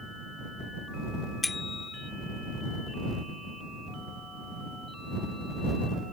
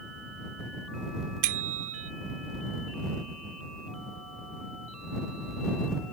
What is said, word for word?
(no speech)